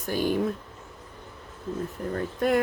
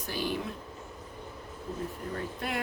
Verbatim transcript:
same. I'm going to say right there.